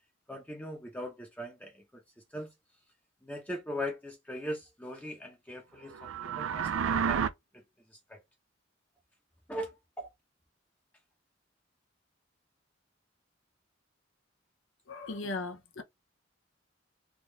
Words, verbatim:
continue without destroying the ecosystems. Nature provides these treasures slowly and carefully, so human must treat them with respect. Yeah,